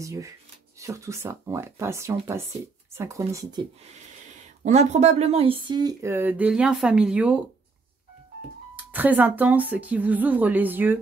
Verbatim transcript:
les yeux. Surtout ça, ouais, passion, passé, synchronicité. On a probablement ici euh, des liens familiaux très intenses qui vous ouvrent les yeux